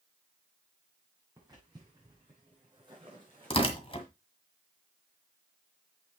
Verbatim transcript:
(no speech)